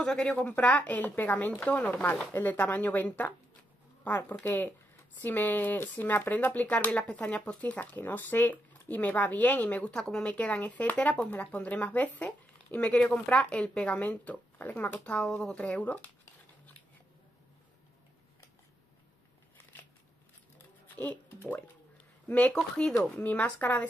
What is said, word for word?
Yo quería comprar el pegamento normal, el de tamaño venta, para, porque si me, si me aprendo a aplicar bien las pestañas postizas, que no sé, y me va bien, y me gusta cómo me quedan, etcétera, pues me las pondré más veces. Y me he querido comprar el pegamento, ¿vale? Que me ha costado dos o tres euros. Y bueno, me he cogido mi máscara de